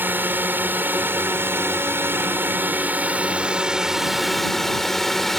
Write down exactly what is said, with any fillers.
(no speech)